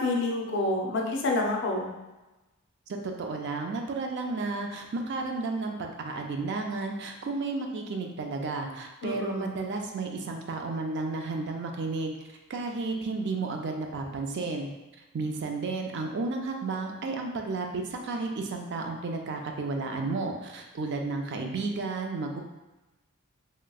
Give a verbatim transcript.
Feeling ko mag-isa lang ako. Sa totoo lang, natural lang na makaramdam ng pag-aalinlangan kung may makikinig talaga. Pero Mm. madalas may isang tao man lang na handang makinig kahit hindi mo agad napapansin. Minsan din, ang unang hakbang ay ang paglapit sa kahit isang taong pinagkakatiwalaan mo, tulad ng kaibigan, magulang,